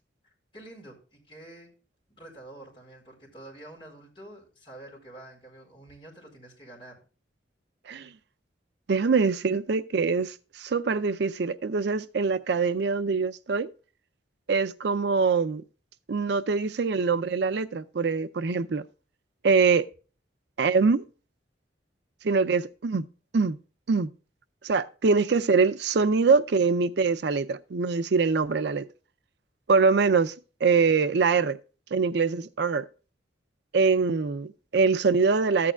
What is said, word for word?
Qué lindo y qué retador también, porque todavía un adulto sabe a lo que va, en cambio, un niño te lo tienes que ganar. Déjame decirte que es súper difícil. Entonces, en la academia donde yo estoy, es como no te dicen el nombre de la letra. Por, e- por ejemplo, eh, M, sino que es mm, mm, mm. O sea, tienes que hacer el sonido que emite esa letra, no decir el nombre de la letra. Por lo menos eh, la R, en inglés es R. En el sonido de la